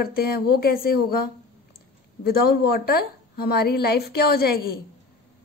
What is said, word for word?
करते हैं वो कैसे होगा? विदाउट वाटर हमारी लाइफ क्या हो जाएगी?